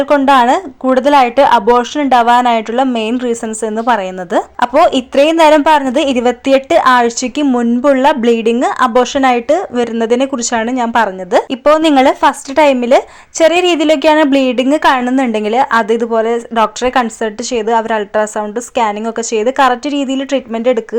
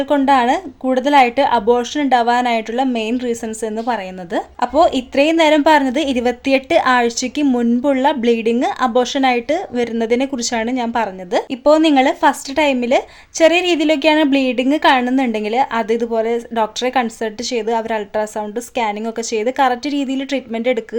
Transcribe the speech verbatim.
കൊണ്ടാണ് കൂടുതലായിട്ട് abortion ഉണ്ടാവാനായിട്ടുള്ള main reasons എന്ന് പറയുന്നത്. അപ്പോൾ ഇത്രയും നേരം പറഞ്ഞത് ഇരുപത്തിയെട്ട് ആഴ്ചക്ക് മുൻപുള്ള ബ്ലീഡിങ് അബോർഷൻ ആയിട്ട് വരുന്നതിനെ കുറിച്ചാണ് ഞാൻ പറഞ്ഞത്. ഇപ്പോൾ നിങ്ങൾ ഫസ്റ്റ് ടൈമിൽ ചെറിയ രീതിയിലൊക്കെയാണ് ബ്ലീഡിങ് കാണുന്നുണ്ടെങ്കിൽ അത് ഇതുപോലെ ഡോക്ടറെ കൺസൾട്ട് ചെയ്ത് അവർ അൾട്രാസൗണ്ട് സ്കാനിങ് ഒക്കെ ചെയ്ത് കറക്റ്റ് രീതിയിൽ ട്രീറ്റ്മെന്റ് എടുക്കുക.